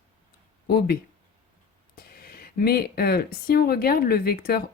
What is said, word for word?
O B. Mais euh, si on regarde le vecteur